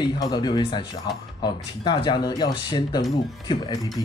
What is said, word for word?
一号到六月三十号，好，请大家呢要先登录 Cube A P P。